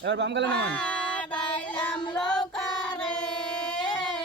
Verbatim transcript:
এবার বাম গালে নামান।